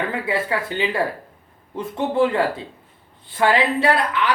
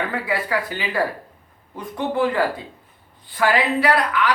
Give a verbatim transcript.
घर में गैस का सिलेंडर, उसको बोल जाते सरेंडर